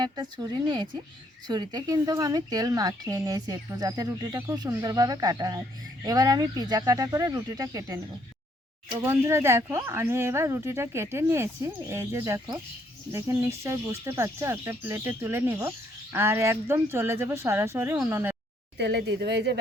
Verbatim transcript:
একটা ছুরি নিয়েছি, ছুরিতে কিন্তু আমি তেল মাখিয়ে নিয়েছি একটু, যাতে রুটিটা খুব সুন্দরভাবে কাটা হয়। এবার আমি পিজা কাটা করে রুটিটা কেটে নেব। তো বন্ধুরা দেখো, আমি এবার রুটিটা কেটে নিয়েছি। এই যে দেখো, দেখে নিশ্চয়ই বুঝতে পারছো। একটা প্লেটে তুলে নিব আর একদম চলে যাব সরাসরি উনুনে তেলে দিয়ে দেবো। এই যে